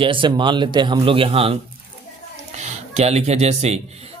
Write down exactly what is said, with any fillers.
जैसे मान लेते हैं हम लोग यहाँ क्या लिखे, जैसे